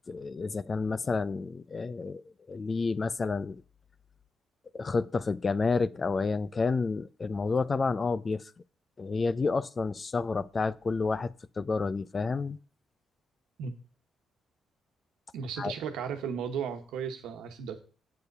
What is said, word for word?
إذا كان مثلا آه، ليه مثلا خطة في الجمارك أو أيا كان، الموضوع طبعا اه بيفرق. هي دي أصلا الثغرة بتاعت كل واحد في التجارة دي، فاهم؟ مم. بس انت شكلك عارف الموضوع كويس فعايز تبدأ.